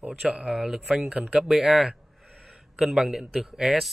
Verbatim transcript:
hỗ trợ lực phanh khẩn cấp bê a, cân bằng điện tử e ét